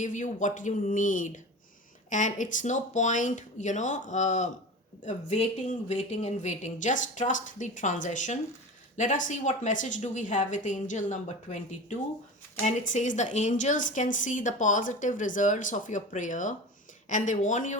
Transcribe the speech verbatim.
give you what you need. And it's no point, you know, uh, uh, waiting, waiting and waiting. Just trust the transition. Let us see what message do we have with angel number twenty-two. And it says the angels can see the positive results of your prayer, and they warn you